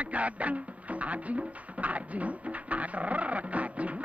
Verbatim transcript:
Kadang, ajing, ajing, agar, kajing.